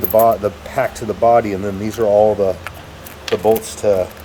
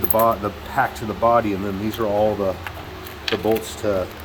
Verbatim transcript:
the, bo the pack to the body, and then these are all the, the bolts to